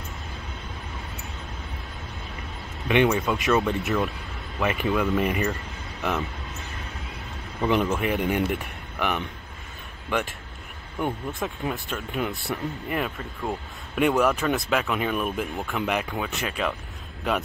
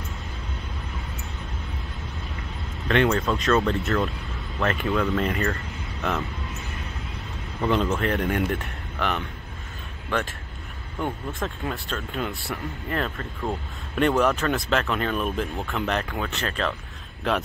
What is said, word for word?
But anyway, folks, your old buddy Gerald, Wacky Weatherman here. Um, we're going to go ahead and end it. Um, but, oh, looks like I might start doing something. Yeah, pretty cool. But anyway, I'll turn this back on here in a little bit, and we'll come back and we'll check out God's